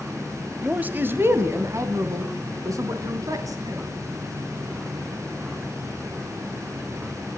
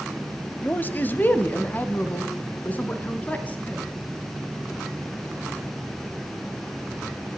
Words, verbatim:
Yours is really an admirable, somewhat complex tale.